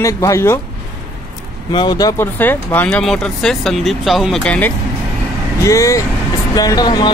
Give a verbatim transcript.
भाइयों, मैं उदयपुर से भांजा मोटर से संदीप साहू मैकेनिक। ये स्प्लेंडर हमारा